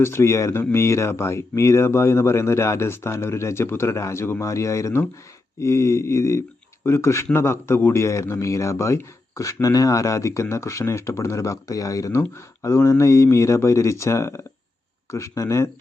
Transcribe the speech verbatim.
ഒരു സ്ത്രീയായിരുന്നു മീരാബായി. മീരാബായി എന്ന് പറയുന്നത് രാജസ്ഥാനിലെ ഒരു രജപുത്ര രാജകുമാരിയായിരുന്നു. ഈ ഒരു കൃഷ്ണ ഭക്ത കൂടിയായിരുന്നു മീരാബായി. കൃഷ്ണനെ ആരാധിക്കുന്ന, കൃഷ്ണനെ ഇഷ്ടപ്പെടുന്ന ഒരു ഭക്തയായിരുന്നു. അതുകൊണ്ട് തന്നെ ഈ മീരാബായി രചിച്ച കൃഷ്ണനെ